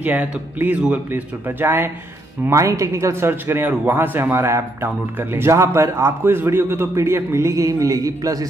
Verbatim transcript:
क्या है, तो प्लीज़ गूगल प्ले स्टोर पर जाएं, माई टेक्निकल सर्च करें और वहां से हमारा ऐप डाउनलोड कर लें, जहां पर आपको इस वीडियो की तो पीडीएफ मिलेगी ही मिलेगी, प्लस